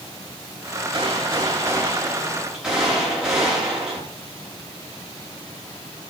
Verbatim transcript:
(no speech)